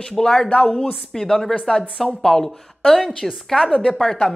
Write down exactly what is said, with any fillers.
vestibular da U S P, da Universidade de São Paulo. Antes, cada departamento